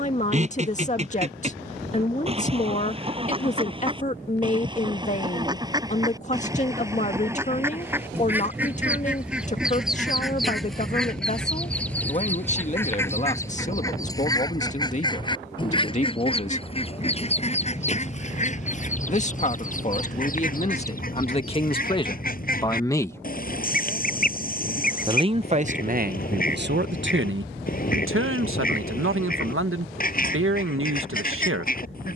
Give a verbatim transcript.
my mind to the subject, and once more it was an effort made in vain on the question of my returning or not returning to Perthshire by the government vessel. The way in which she lingered over the last syllables brought Robin still deeper into the deep waters. This part of the forest will be administered under the King's pleasure by me. The lean-faced man whom we saw at the tourney returned suddenly to Nottingham from London, bearing news to the sheriff